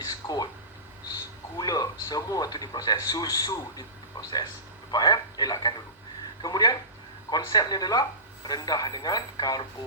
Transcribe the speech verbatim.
biskut, gula, semua tu diproses. Susu diproses. Nampak eh? Elakkan dulu. Kemudian konsepnya adalah rendah dengan karbo.